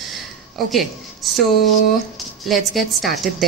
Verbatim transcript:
Okay, so let's get started then.